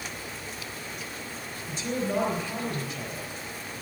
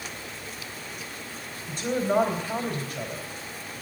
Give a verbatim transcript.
until we've not encountered each other.